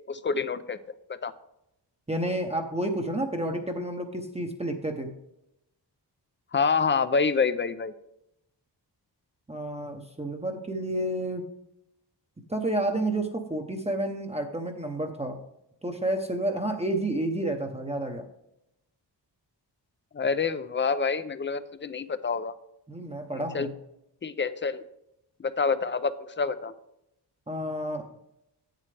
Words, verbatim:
उसको डिनोट करते हैं, बता। यानी आप वही पूछ रहे हो ना, पीरियोडिक टेबल में हम लोग किस चीज पे लिखते थे? हाँ हाँ, वही वही वही वही। सिल्वर के लिए इतना तो याद है मुझे, उसका फोर्टी सेवन एटॉमिक नंबर था। तो शायद सिल्वर, हाँ, एजी एजी रहता था, याद आ गया। अरे वाह भाई, मेरे को लगा तुझे नहीं पता होगा। नहीं, मैं पढ़ा हूँ। चल ठीक है, चल बता बता, अब आप दूसरा बता।